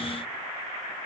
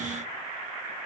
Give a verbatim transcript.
(no speech)